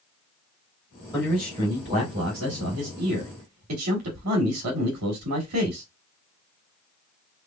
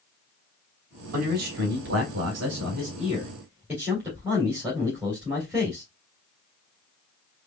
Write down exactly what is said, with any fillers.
Under its stringy black locks I saw his ear. It jumped upon me suddenly close to my face.